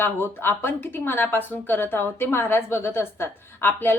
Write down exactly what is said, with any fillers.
आहोत, आपण किती मनापासून करत आहोत ते महाराज बघत असतात. आपल्याला